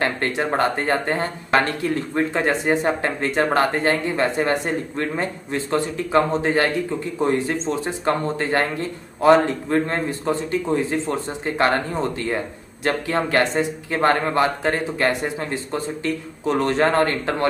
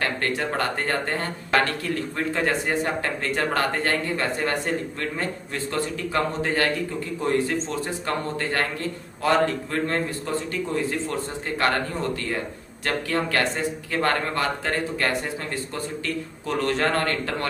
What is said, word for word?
Temperature बढ़ाते जाते हैं, यानी कि लिक्विड का जैसे जैसे आप टेम्परेचर बढ़ाते जाएंगे वैसे वैसे लिक्विड में विस्कोसिटी कम होते जाएगी, क्योंकि कोहेसिव फोर्सेस कम होते जाएंगे और लिक्विड में विस्कोसिटी कोहेसिव फोर्सेस के कारण ही होती है। जबकि हम गैसेस के बारे में बात करें तो गैसेस में विस्कोसिटी कोलोजन और इंटरमोलिक्यूलर